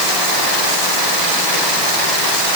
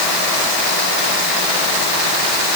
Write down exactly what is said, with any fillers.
(no speech)